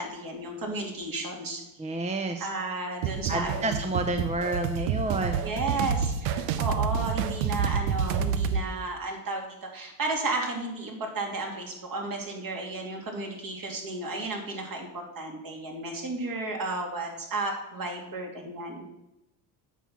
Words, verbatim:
natin yung communications. Yes. Ah, dun sa Lalo na sa modern world ngayon. Yes, oo, hindi na ano, hindi na anong tawag dito, para sa akin hindi importante ang Facebook, ang Messenger, ayan yung communications ninyo, ayun ang pinakaimportante, yan Messenger, ah, WhatsApp, Viber, ganyan.